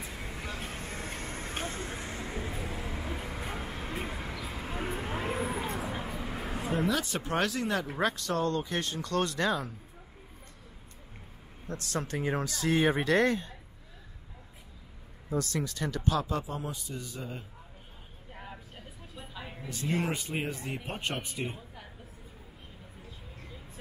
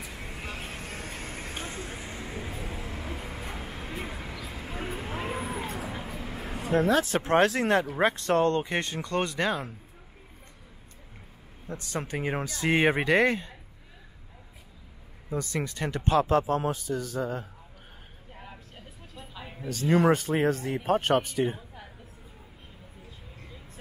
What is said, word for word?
And that's surprising that Rexall location closed down. That's something you don't see every day. Those things tend to pop up almost as uh, as numerously as the pot shops do.